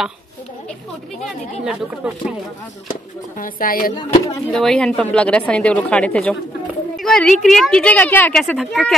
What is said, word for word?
लड्डू का टोपी हाँ शायद, तो वही हैंडपंप लग रहा है, सनी देओल उखाड़े थे जो। एक बार रिक्रिएट कीजिएगा क्या, कैसे धक्का क्या